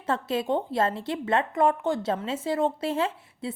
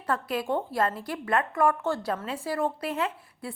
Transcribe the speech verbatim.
थक्के को यानी कि ब्लड क्लॉट को जमने से रोकते हैं, जिस